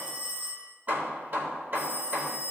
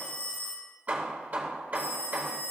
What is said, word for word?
(no speech)